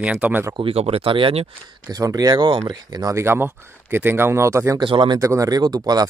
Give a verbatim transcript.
quinientos metros cúbicos por hectárea y año, que son riegos, hombre, que no digamos que tenga una dotación que solamente con el riego tú puedas